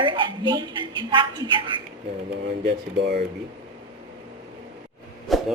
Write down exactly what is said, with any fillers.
and make an impact together. Nandiyan si Barbie.